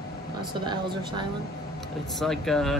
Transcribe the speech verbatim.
Uh, so the L's are silent? It's like uh,